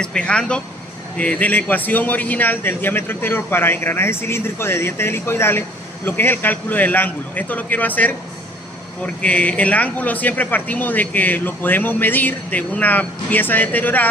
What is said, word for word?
despejando eh, de la ecuación original del diámetro exterior para engranajes cilíndricos de dientes helicoidales lo que es el cálculo del ángulo. Esto lo quiero hacer porque el ángulo siempre partimos de que lo podemos medir de una pieza deteriorada.